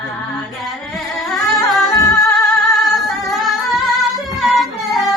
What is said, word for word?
I got it.